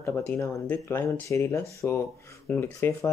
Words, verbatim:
பார்த்திங்கன்னா வந்து கிளைமேட் சரியில்லை. ஸோ உங்களுக்கு சேஃபாக